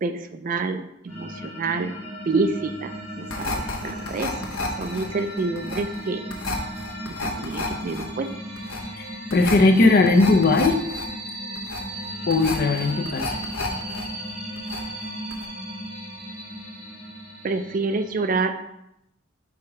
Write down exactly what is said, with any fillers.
personal, emocional, física, no sé, nada de eso. Son incertidumbres que también hay que tener en cuenta. ¿Prefieres llorar en Dubái o llorar en tu casa? ¿Prefieres llorar